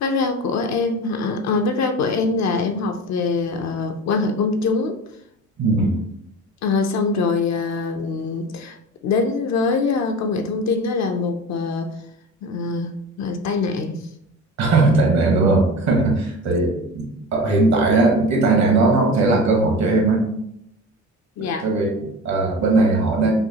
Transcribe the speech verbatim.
Background của em hả? Ờ, background của em là em học về ờ, quan hệ công chúng. Ừ. Ờ, xong rồi ờ, đến với ờ, công nghệ thông tin đó là một ờ, ờ, gọi là tai nạn. Tai nạn đúng không? Thì ờ, hiện tại á, cái tai nạn đó nó có thể là cơ hội cho em á, Dạ. tại vì ờ, bên này họ đang